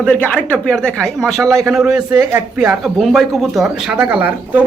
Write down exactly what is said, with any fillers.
আপনাদেরকে আরেকটা পেয়ার দেখাই। মাশাআল্লাহ এখানে রয়েছে এক পেয়ার বোম্বাই কবুতর সাদা কালার। তো